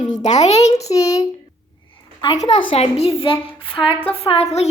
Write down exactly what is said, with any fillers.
Vida renkli. Arkadaşlar biz de farklı farklı